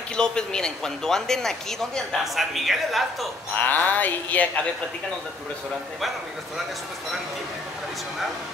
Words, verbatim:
Aquí López, miren, cuando anden aquí, ¿dónde andan? En San Miguel el Alto. Ah, y, y a ver, platícanos de tu restaurante. Bueno, mi restaurante es un restaurante típico, tradicional.